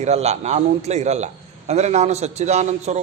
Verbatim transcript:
ಇರಲ್ಲ, ನಾನು ಅಂತಲೇ ಇರಲ್ಲ. ಅಂದರೆ ನಾನು ಸಚ್ಚಿದಾನಂದ ಸ್ವರೂಪ